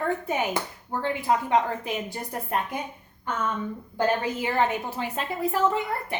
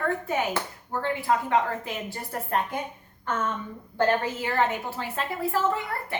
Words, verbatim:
Earth Day. We're going to be talking about Earth Day in just a second, um, but every year on April twenty-second, we celebrate Earth Day.